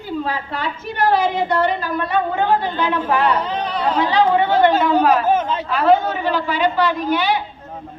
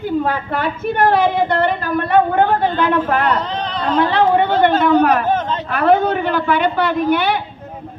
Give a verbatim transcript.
கட்சியில வேறைய தவிர நம்ம எல்லாம் உறவுகள் தானப்பா, நம்ம எல்லாம் உறவுகள் தான்ப்பா. அவதூறுகளை பரப்பாதீங்க.